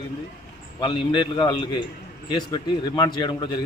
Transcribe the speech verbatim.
వాళ్ళని ఇమ్మీడియట్గా వాళ్ళకి కేసు పెట్టి రిమాండ్ చేయడం కూడా జరిగింది.